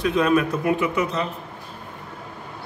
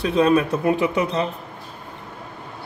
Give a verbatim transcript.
जो है महत्वपूर्ण तत्व था।